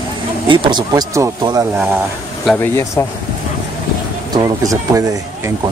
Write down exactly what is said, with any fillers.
y por supuesto toda la, la belleza, todo lo que se puede encontrar.